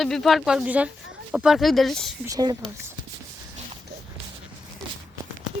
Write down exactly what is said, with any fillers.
Bir park var güzel. O parka gideriz. Bir şey yaparız.